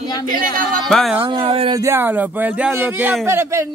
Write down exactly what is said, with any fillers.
Vaya, vamos a ver el diablo. Pues el diablo que...